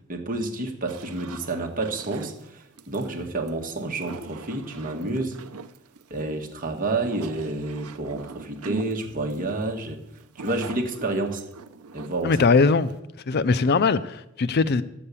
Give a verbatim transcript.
Mais positif parce que je me dis ça n'a pas de sens. Donc je vais faire mon sens, j'en profite, je m'amuse. Et je travaille et pour en profiter, je voyage. Tu vois, je vis l'expérience. Et voir Non, mais aussi. t'as raison, c'est ça. Mais c'est normal. Tu te fais tes,